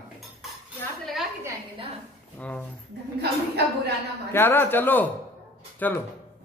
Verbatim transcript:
यहाँ से लगा के जाएंगे ना। गंगा मैया बुरा ना माने। क्या रहा, चलो चलो।